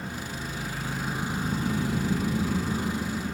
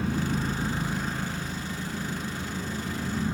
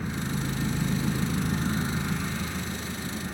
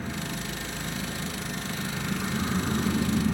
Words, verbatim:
(no speech)